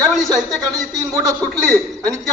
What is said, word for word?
त्यावेळी साहित्य कार्डाची तीन बोटं तुटली आणि